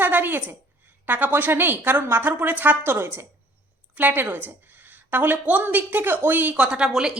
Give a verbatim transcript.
দাঁড়িয়েছে, টাকা পয়সা নেই, কারণ মাথার উপরে ছাদ তো রয়েছে, ফ্ল্যাটে রয়েছে। তাহলে কোন দিক থেকে ওই কথাটা বলে